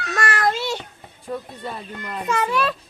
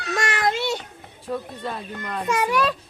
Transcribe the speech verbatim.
Mavi. Çok güzel bir mavisi var.